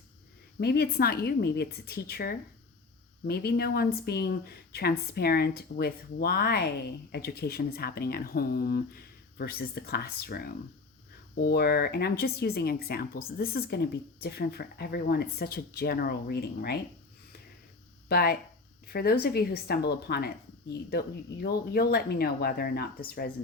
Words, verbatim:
Maybe it's not you, maybe it's a teacher. Maybe no one's being transparent with why education is happening at home versus the classroom. Or, and I'm just using examples. This is going to be different for everyone. It's such a general reading, right? But for those of you who stumble upon it, you, you'll, you'll let me know whether or not this resonates.